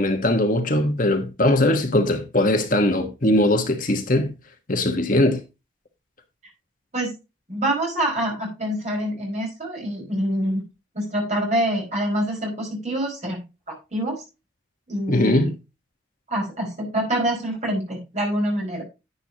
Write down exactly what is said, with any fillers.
aumentando mucho, pero vamos a ver si contra poderes tan no, ni modos que existen es suficiente. Pues vamos a, a- a pensar en, en eso y, y, pues tratar de, además de ser positivos, ser proactivos y Ujú. ha- hacer- tratar de hacer frente de alguna manera.